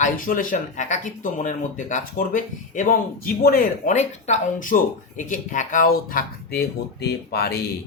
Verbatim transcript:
Isolation, একাকিত্ব মনের মধ্যে কাজ করবে এবং জীবনের অনেকটা অংশ একে একাও থাকতে হতে পারে।